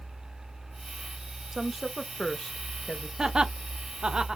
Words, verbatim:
Some supper first, Kevin.